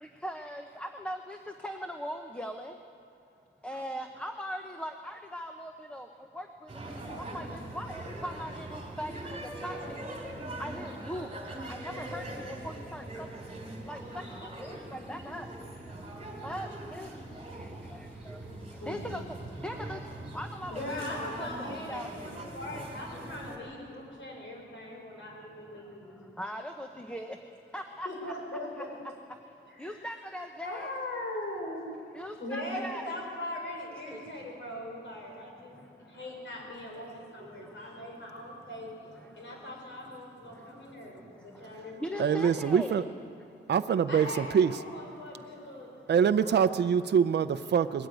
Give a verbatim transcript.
Because, I don't know, we just came in the room yelling. And I'm already, like, I already got a little bit of work with it. I'm like, why every time I hear this back into the topic, I hear you. I never heard you before you started something. Like, like, like that up. Uh, this is a, this is a, I don't know what we're going to be out. Ah, that's what you get. You stuck with that, Jay. You stuck with that. I'm already irritated, bro. Like, I just hate not being able to somewhere. So I made my own space, and I thought y'all was going to come in there. Hey, listen, we finna, I'm finna bake some peace. Hey, let me talk to you two motherfuckers.